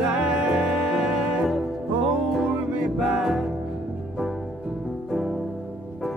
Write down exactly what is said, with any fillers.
hold me back.